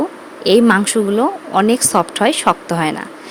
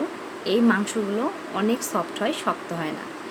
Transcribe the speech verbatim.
এই মাংসগুলো অনেক সফট হয়, শক্ত হয় না।